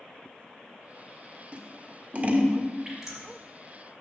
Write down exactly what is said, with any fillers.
(no speech)